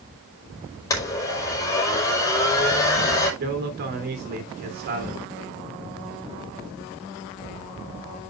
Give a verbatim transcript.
Joe looked on uneasily, yet silently.